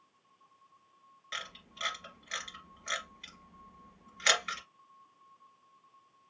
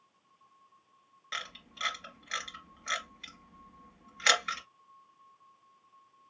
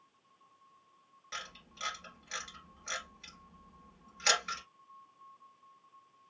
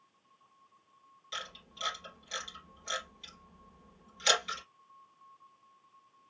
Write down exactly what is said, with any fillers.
(no speech)